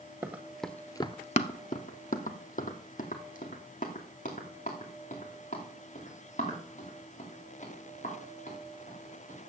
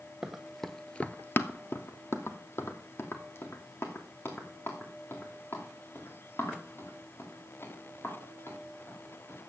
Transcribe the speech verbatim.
(no speech)